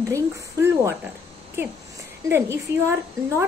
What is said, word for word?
drink full water. Okay, and then if you are not